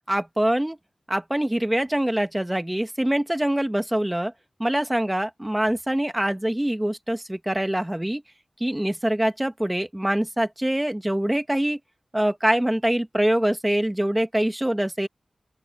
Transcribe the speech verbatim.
आपण आपण हिरव्या जंगलाच्या जागी सिमेंटचं जंगल बसवलं. मला सांगा, माणसाने आजही ही गोष्ट स्वीकारायला हवी, की निसर्गाच्या पुढे माणसाचे जेवढे काही अ, काय म्हणता येईल प्रयोग असेल, जेवढे काही शोध असेल